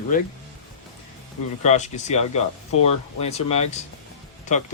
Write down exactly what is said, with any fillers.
rig. Moving across, you can see I've got four Lancer mags tucked